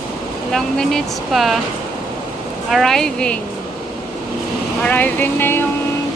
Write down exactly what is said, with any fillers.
Ilang minutes pa. Arriving. Arriving na yung